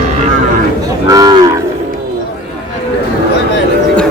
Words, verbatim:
(no speech)